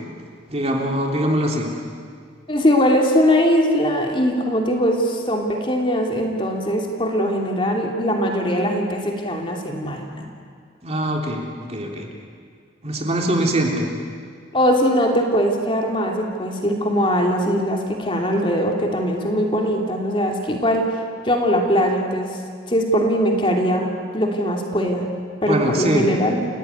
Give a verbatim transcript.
Digamos, digámoslo así. Pues igual es una isla y como te digo, es- son pequeñas, entonces por lo general la mayoría de la gente se queda una semana. Ah, ok, ok, ok. Una semana es suficiente. O si no te puedes quedar más y puedes ir como a las islas que quedan alrededor, que también son muy bonitas. O sea, es que igual yo amo la playa, entonces si es por mí me quedaría lo que más pueda, pero Bueno, por lo sí. general.